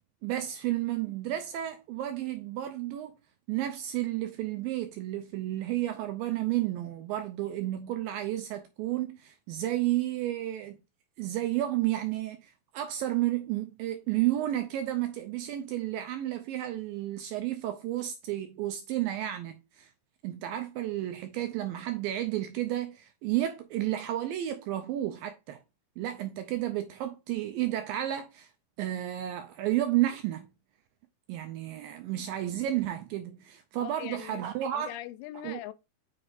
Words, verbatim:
بس في المدرسة واجهت برضو نفس اللي في البيت، اللي في اللي هي هربانة منه برضو، ان كل عايزها تكون زي زيهم يعني، اكثر من ليونة كده. ما تبقيش انت اللي عاملة فيها الشريفة في وسط وسطنا يعني. انت عارفة الحكاية لما حد عدل كده يك... اللي حواليه يكرهوه حتى. لا انت كده بتحطي ايدك على آه عيوبنا احنا يعني، مش عايزينها كده، اه فبرضه يعني اللي حاربوها. عايزينها